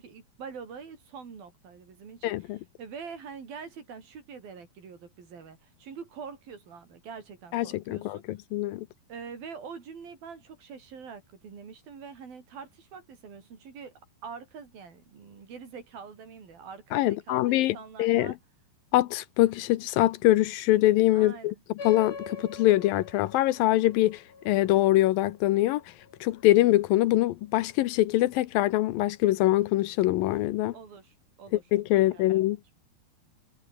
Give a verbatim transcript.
İkbal olayı son noktaydı bizim için. Evet, evet. Ve hani gerçekten şükrederek giriyorduk biz eve. Çünkü korkuyorsun abi. Gerçekten, Gerçekten korkuyorsun. korkuyorsun, evet. Ee, ve o cümleyi ben çok şaşırarak dinlemiştim ve hani tartışmak da istemiyorsun. Çünkü arka yani geri zekalı demeyeyim de arka Evet, ama zekalı bir e, insanlarla at bakış açısı, at görüşü dediğimiz aynen. kapalan, kapatılıyor diğer taraflar ve sadece bir e, doğruya odaklanıyor. Bu çok derin bir konu. Bunu başka bir şekilde tekrardan başka bir zaman konuşalım bu arada. Olur, olur. Teşekkür Mükemmel ederim. olur.